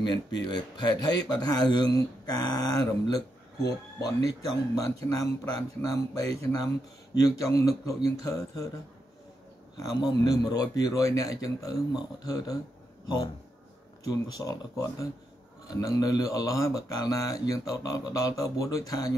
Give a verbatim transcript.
miền pi về phải thấy bà tha hương ca rầm lực của bọn đi trong bàn chân năm bàn chân năm bay chân năm dương trong nực lộ dương thơ thơ đó hào mong nương mà rồi pi rồi nè chân tới màu thơ tới hộp chun có sọt là còn tới nâng nơi lựa Allah bậc cao na dương tàu đó đó tàu búa đối tha